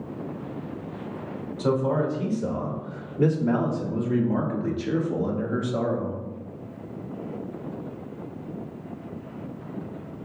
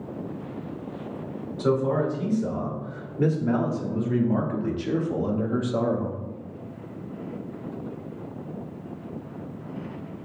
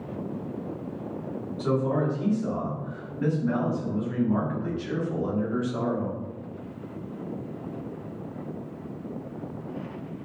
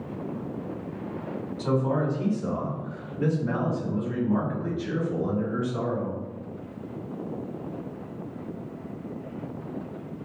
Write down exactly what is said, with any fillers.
So far as he saw, Miss Mallison was remarkably cheerful under her sorrow.